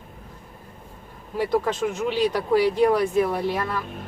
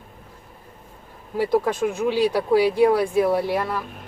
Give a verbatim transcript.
Мы только что с Джулией такое дело сделали. Она